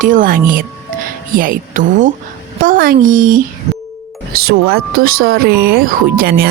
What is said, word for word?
di langit, yaitu pelangi. Suatu sore hujannya